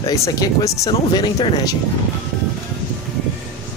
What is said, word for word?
Isso aqui é coisa que você não vê na internet.